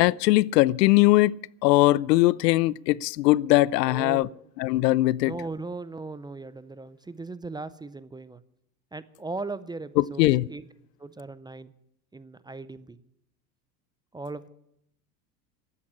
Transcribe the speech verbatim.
Actually continue it, or do you think it's good that I have No, I'm done with it? no, no, no, no, you're done the wrong. See, this is the last season going on. And all of their episodes, Okay. eight episodes are on nine in I D M B. All of